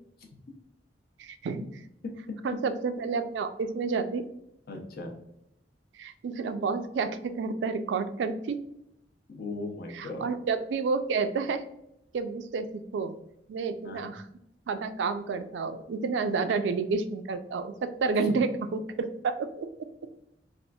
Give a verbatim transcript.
और सबसे पहले अपने ऑफिस में जाती, अच्छा। मेरा बॉस क्या क्या करता है रिकॉर्ड करती। ओ माय और गॉड। जब भी वो कहता है कि मुझसे सीखो, मैं इतना हाँ। ज्यादा काम करता हूँ, इतना ज्यादा डेडिकेशन करता हूँ, सत्तर घंटे काम करता हूँ।